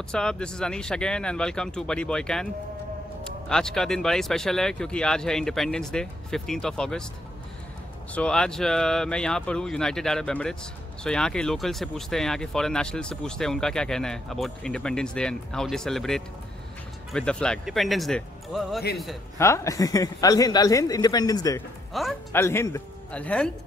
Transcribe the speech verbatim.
What's up? This is Anish again and welcome to Buddy Boy Can। आज का दिन बड़ा ही स्पेशल है क्योंकि आज है इंडिपेंडेंस डे फिफ्टींथ ऑफ अगस्त। सो आज uh, मैं यहाँ पर हूँ यूनाइटेड अरब एमिरेट्स। सो यहाँ के लोकल से पूछते हैं, यहाँ के फॉरेन नेशनल से पूछते हैं उनका क्या कहना है about independence day and how they celebrate with the flag. Independence day हाँ अल हिंद अल हिंद इंडिपेंडेंस डे अल हिंद अल हिंद